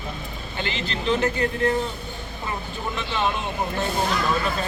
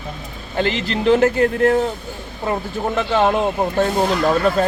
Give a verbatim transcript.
അല്ല ഈ ജിൻഡോന്റെ ഒക്കെ എതിരെ പ്രവർത്തിച്ചുകൊണ്ടൊക്കെ ആണോ ഉണ്ടായി തോന്നുന്നുണ്ടോ അവരുടെ